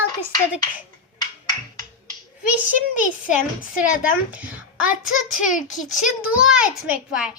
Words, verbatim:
alkışladık. Ve şimdi ise sırada Atatürk için dua etmek var.